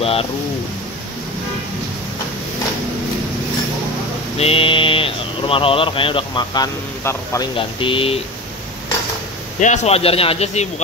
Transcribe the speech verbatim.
baru. Ini rumah roller kayaknya udah kemakan, ntar paling ganti. Ya sewajarnya aja sih, bukan